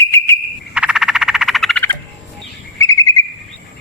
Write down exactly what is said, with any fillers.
(no speech)